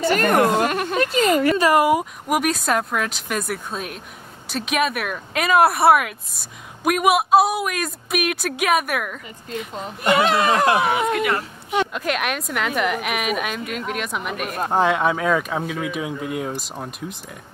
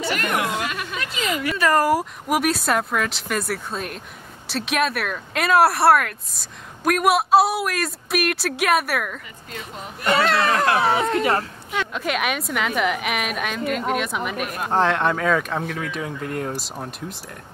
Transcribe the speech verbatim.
Thank you. Even though we'll be separate physically, together in our hearts, we will always be together. That's beautiful. Yeah. Good job. Okay, I am Samantha, and I'm doing videos on Monday. Hi, I'm Eric. I'm going to be doing videos on Tuesday.